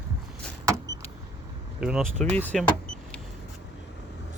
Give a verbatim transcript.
дев'яносто вісім